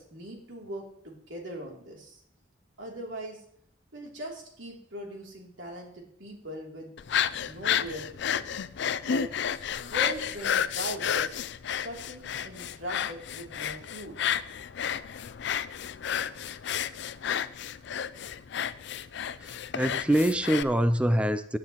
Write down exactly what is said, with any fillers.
need to work together on this. Otherwise, we'll just keep producing talented people with no real future. Like well trained drivers stuck in in traffic with no clue. Inflation also has